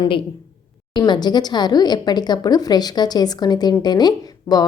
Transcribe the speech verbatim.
ఈ మజ్జిగ చారు ఎప్పటికప్పుడు ఫ్రెష్గా చేసుకొని తింటేనే బాగుంటుంది.